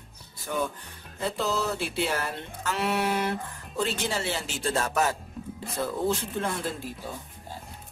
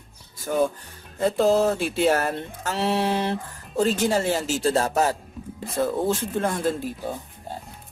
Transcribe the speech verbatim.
So, ito, dito yan. Ang original yan dito dapat. So, uusod ko lang hanggang dito.